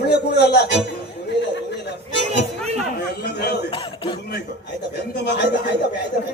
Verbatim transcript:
ಕುಣಿಯೋದಲ್ಲ ಆಯ್ತಾ